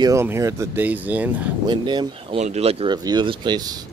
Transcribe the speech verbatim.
Yo, I'm here at the Days Inn, Wyndham. I want to do like a review of this place.